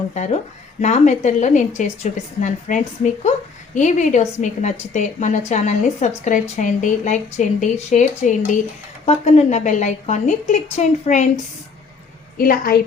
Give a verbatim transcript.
ఉంటారు. నా మెథడ్లో నేను చేసి చూపిస్తున్నాను ఫ్రెండ్స్. మీకు ఈ వీడియోస్ మీకు నచ్చితే మన ఛానల్ని సబ్స్క్రైబ్ చేయండి, లైక్ చేయండి, షేర్ చేయండి, పక్కనున్న బెల్ ఐకాన్ని క్లిక్ చేయండి ఫ్రెండ్స్. ఇలా అయి